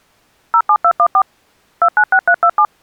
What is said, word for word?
(no speech)